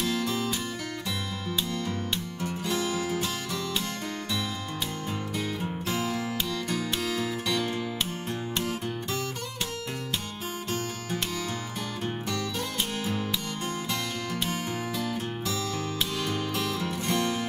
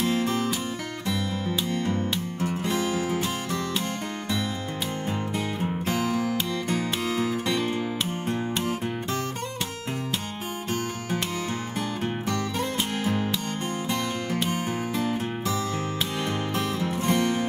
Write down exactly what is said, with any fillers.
(no speech)